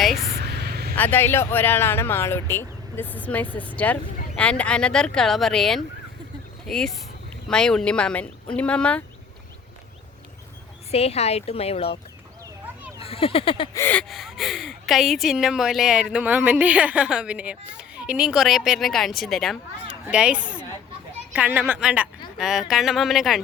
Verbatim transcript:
Guys, അതായത് ഒരാളാണ് Malootty. This is my sister and another Kalabarian is my Unnimaman. Unnimama, say hi to my vlog. കൈ ചിഹ്നം പോലെയായിരുന്നു മാമൻ്റെ അഭിനയം. ഇനിയും കുറേ പേരിനെ കാണിച്ചു തരാം. ഗൈസ്, കണ്ണമ്മ വേണ്ട, കണ്ണമ്മാമനെ കാണിച്ചു